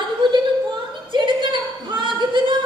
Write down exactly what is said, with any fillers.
അനുഭൂതികൾ വാങ്ങിച്ചെടുക്കണം. ഭാഗ്യത്തിന്